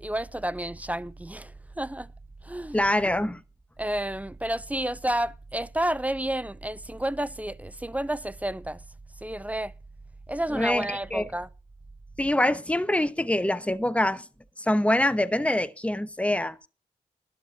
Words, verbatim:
Igual esto también yankee. Claro. Eh, pero sí, o sea, estaba re bien en cincuenta sesenta, sí, re. Esa es una re, buena época. Sí, igual siempre viste que las épocas son buenas, depende de quién seas.